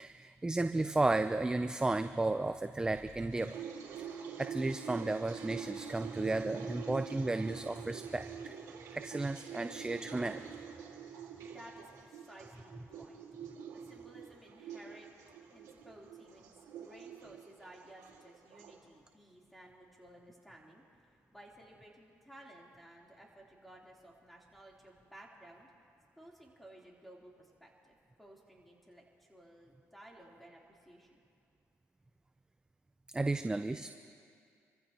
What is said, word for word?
exemplify the unifying power of athletic endeavor. Athletes from diverse nations come together embodying values of respect, excellence, and shared humanity. That is precisely the point. The symbolism inherent in sports events reinforces ideas such as unity, peace, and mutual understanding. By celebrating talent and effort regardless of nationality or background, sports encourage a global perspective, fostering intellectual dialogue and appreciation. Additionally,